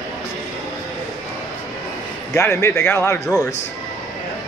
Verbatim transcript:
Gotta admit, they got a lot of drawers.